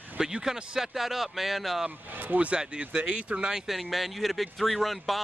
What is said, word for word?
But you kind of set that up, man. Um, what was that? The eighth or ninth inning, man. You hit a big three-run bomb.